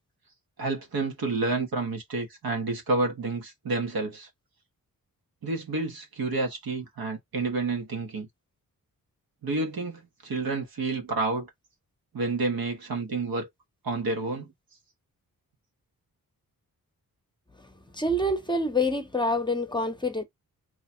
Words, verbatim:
helps them to learn from mistakes and discover things themselves. This builds curiosity and independent thinking. Do you think children feel proud when they make something work on their own? Children feel very proud and confident